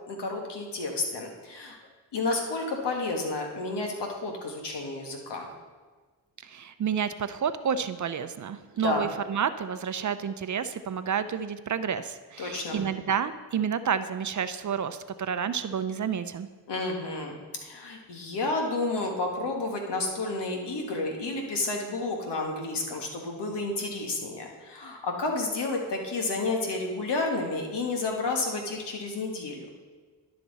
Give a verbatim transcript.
на короткие тексты. И насколько полезно менять подход к изучению языка? Менять подход очень полезно. Новые Да, форматы возвращают интерес и помогают увидеть прогресс. точно. Иногда именно так замечаешь свой рост, который раньше был незаметен. Мгм. Я думаю попробовать настольные игры или писать блог на английском, чтобы было интереснее. А как сделать такие занятия регулярными и не забрасывать их через неделю?